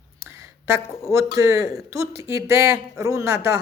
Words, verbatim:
Так от тут іде руна